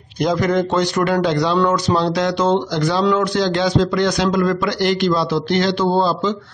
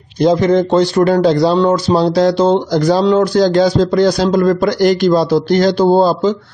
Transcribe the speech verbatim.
या फिर कोई स्टूडेंट एग्ज़ाम नोट्स मांगता है तो एग्ज़ाम नोट्स या गैस पेपर या सैम्पल पेपर एक ही बात होती है, तो वो आप